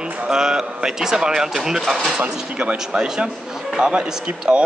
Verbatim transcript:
Äh, bei dieser Variante hundertachtundzwanzig Gigabyte Speicher, aber es gibt auch